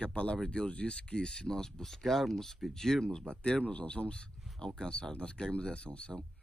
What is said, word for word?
que a palavra de Deus diz que se nós buscarmos, pedirmos, batermos, nós vamos alcançar. Nós queremos essa unção.